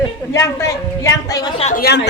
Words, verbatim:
Yang teh, yang teh masa, yang teh